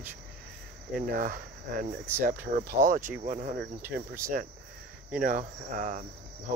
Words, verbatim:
and uh, and accept her apology one hundred ten percent. You know, um,